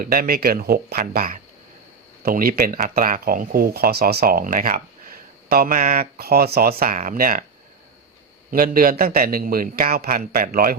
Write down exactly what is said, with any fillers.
ได้ไม่เกิน หกพัน บาทตรงนี้เป็นอัตราของครูคศสองนะครับต่อมาคศสามเนี่ยเงินเดือนตั้งแต่ หนึ่งหมื่นเก้าพันแปดร้อย